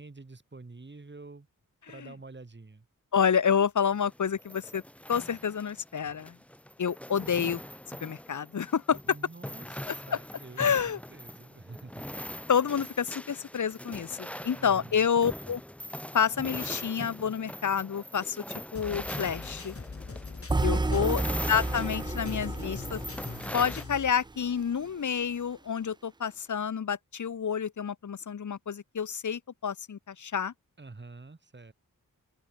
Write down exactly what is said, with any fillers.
disponível pra dar uma olhadinha? Olha, eu vou falar uma coisa que você com certeza não espera. Eu odeio supermercado. Nossa, eu com certeza. Todo mundo fica super surpreso com isso. Então, eu faço a minha listinha, vou no mercado, faço tipo flash. Eu vou exatamente nas minhas listas. Pode calhar que no meio onde eu tô passando, bati o olho e tem uma promoção de uma coisa que eu sei que eu posso encaixar. Aham, certo.